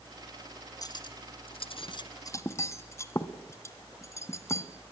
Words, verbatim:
(no speech)